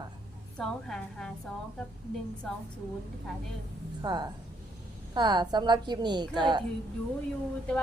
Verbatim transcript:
สองห้าห้าสองกับหนึ่งสองศูนย์ค่ะเด้อค่ะค่ะสำหรับคลิปนี้ก็เคยถืออยู่อยู่แต่ว่า